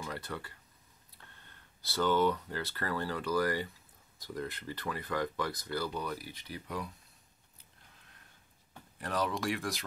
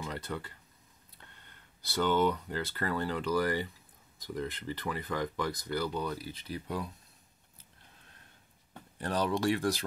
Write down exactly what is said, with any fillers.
I took. So there's currently no delay, so there should be twenty-five bikes available at each depot. And I'll leave this